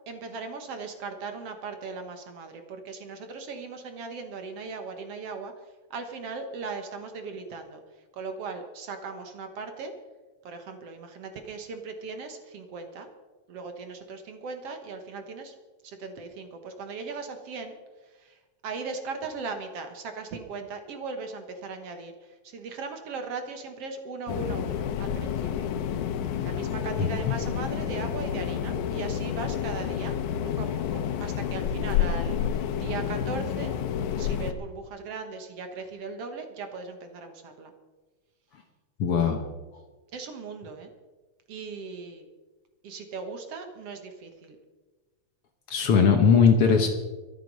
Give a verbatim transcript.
empezaremos a descartar una parte de la masa madre, porque si nosotros seguimos añadiendo harina y agua, harina y agua, al final la estamos debilitando, con lo cual sacamos una parte. Por ejemplo, imagínate que siempre tienes cincuenta, luego tienes otros cincuenta y al final tienes setenta y cinco. Pues cuando ya llegas a cien, ahí descartas la mitad, sacas cincuenta y vuelves a empezar a añadir. Si dijéramos que los ratios siempre es uno, uno, uno al principio, la misma cantidad de masa madre, de agua y de harina, y así vas cada día, poco a poco, hasta que al final, al día catorce, si ves burbujas grandes y ya ha crecido el doble, ya puedes empezar a usarla. Wow. Es un mundo, ¿eh? Y, y si te gusta, no es difícil. Suena muy interesante.